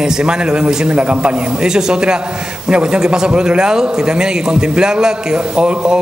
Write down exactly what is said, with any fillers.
de semana, lo vengo diciendo en la campaña. Eso es otra, una cuestión que pasa por otro lado, que también hay que contemplarla, que o, o